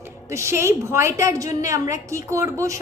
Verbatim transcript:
তো সেই ভয়টার জন্য আমরা কি করব?